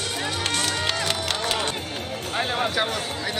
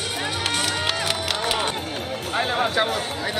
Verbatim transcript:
Ahí le va, chavos. Ahí